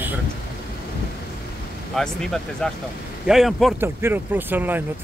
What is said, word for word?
A snimate zašto? Ja imam portal Pirot Plus online.